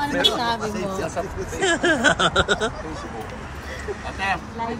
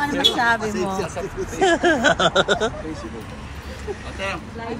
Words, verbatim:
Ano sabi mo? Ate.